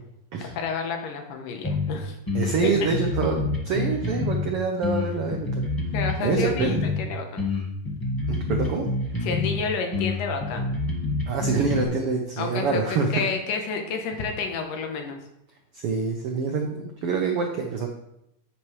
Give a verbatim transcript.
Para verla con la familia. Eh, sí, de hecho, todo, sí, sí, cualquier edad la va a ver la historia. Pero o sea, si un niño lo entiende bacán. ¿Perdón, cómo? Si el niño lo entiende bacán. Ah, si el niño lo entiende. Aunque claro. se, que, que, se, que se entretenga por lo menos. Sí, si el niño se, yo creo que igual que empezó.